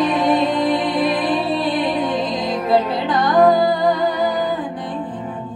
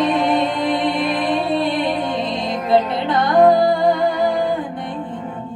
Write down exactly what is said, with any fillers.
घटना